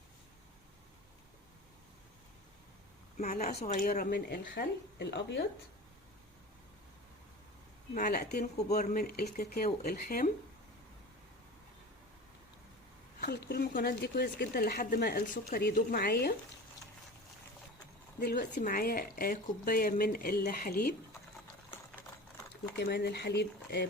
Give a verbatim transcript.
معلقة صغيرة من الخل الابيض، معلقتين كبار من الكاكاو الخام. هخلط كل المكونات دي كويس جدا لحد ما السكر يدوب معايا. دلوقتي معايا كوبايه من الحليب، وكمان الحليب